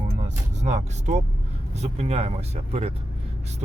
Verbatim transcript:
У нас знак стоп, зупиняємося перед